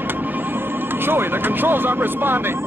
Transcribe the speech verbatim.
Chewie, the controls aren't responding.